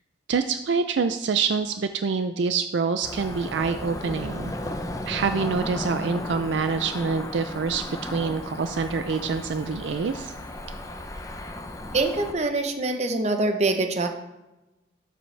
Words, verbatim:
That's why transitions between these roles can be eye opening. Have you noticed how income management differs between call center agents and V As? Income management is another big adjustment.